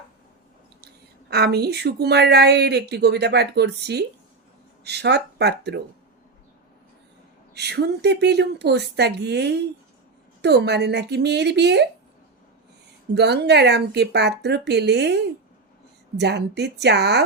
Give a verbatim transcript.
আমি সুকুমার রায়ের একটি কবিতা পাঠ করছি, সৎপাত্র। শুনতে পেলুম পোস্তা গিয়ে তোমার নাকি মেয়ের বিয়ে, গঙ্গারামকে পাত্র পেলে জানতে চাও